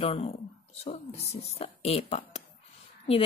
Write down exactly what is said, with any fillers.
don't move. So this is the A path.